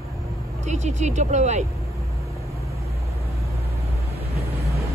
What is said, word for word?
T T T double oh eight.